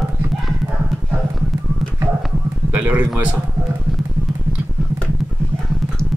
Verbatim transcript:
Dale ritmo a eso.